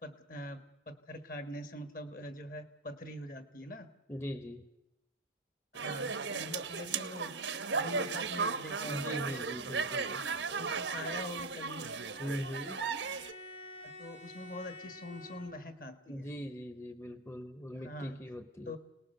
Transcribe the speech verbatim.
पत अ, पत्थर खाड़ने से मतलब अ, जो है पथरी हो जाती है ना? जी, जी। हाँ, मतलब लेकिन हमने काफ़ी देखा होगा जी, जी, जी, बिल्कुल। आपने खाया होगा कभी? हुँ, हुँ। अ, तो उसमें बहुत अच्छी सोन-सोन महक आती है। जी, जी, जी, बिल्कुल, वो मिट्टी हाँ, की होती है। दो